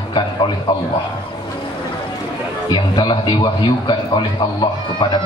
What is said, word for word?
oleh Allah, yang telah diwahyukan oleh Allah kepada